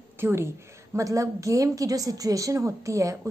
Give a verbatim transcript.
theory, मतलब game की जो सिचुएशन होती है